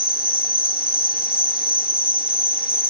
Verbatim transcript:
(no speech)